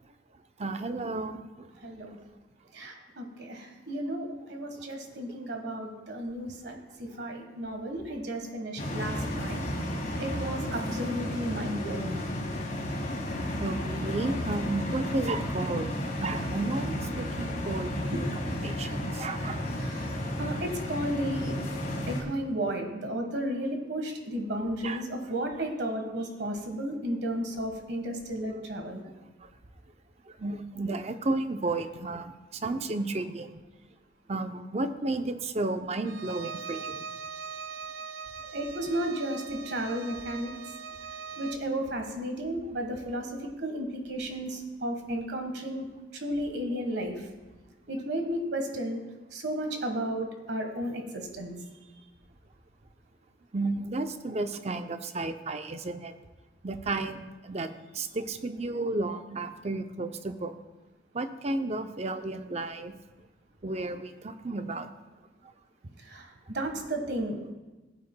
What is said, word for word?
Uh, hello. Hello. Okay. You know, I was just thinking about the new sci-fi novel I just finished last night. It was absolutely mind-blowing. Oh, really? Um, what was it called? Uh, I'm always looking for new recommendations. Uh, it's called The Echoing Void. The author really pushed the boundaries of what I thought was possible in terms of interstellar travel. The Echoing Void, huh? Sounds intriguing. Um, what made it so mind blowing for you? It was not just the travel mechanics which were fascinating, but the philosophical implications of encountering truly alien life. It made me question so much about our own existence. Mm, that's the best kind of sci fi, isn't it? The kind that sticks with you long after you close the book. What kind of alien life were we talking about? That's the thing.